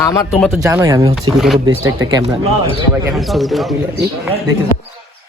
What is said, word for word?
আমার তোমরা তো জানোই আমি হচ্ছে কি করে বেস্ট একটা ক্যামেরা, সবাইকে এখন ছবিটা তুলে দিই দেখে